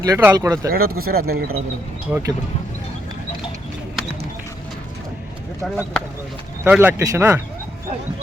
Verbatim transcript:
Litre ಹಾಲು ಕೊಡುತ್ತೆ. ಎರಡು ಹೊತ್ತಿಗೂ ಸೇರಿ ಹದಿನೈದು ಲೀಟರ್ ಬರುತ್ತೆ. Okay bro. ಥರ್ಡ್ ಲ್ಯಾಕ್ಟೇಷನಾ?